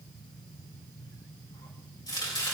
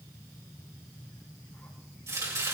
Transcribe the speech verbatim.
(no speech)